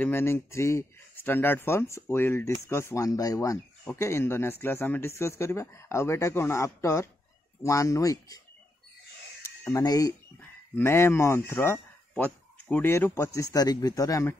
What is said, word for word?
remaining three standard forms we will discuss one by one. Okay, in the next class आम discuss करिबा. आ बेटा कोन after one week माने May month रो twenty रु twenty तारिख भितर आम